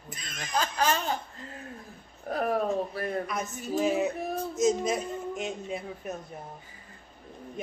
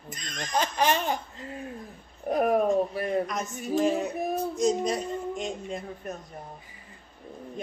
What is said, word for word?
Oh man, I swear, it, ne- it never fails, y'all.